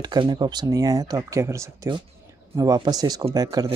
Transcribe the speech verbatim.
करने का ऑप्शन नहीं आया, तो आप क्या कर सकते हो, मैं वापस से इसको बैक कर दे